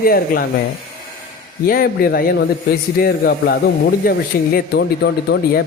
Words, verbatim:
இருக்கலாமே, ஏன் இப்படி ரயன் வந்து பேசிகிட்டே இருக்காப்புல? அதுவும் முடிஞ்ச விஷயங்களே தோண்டி தோண்டி தோண்டி ஏன்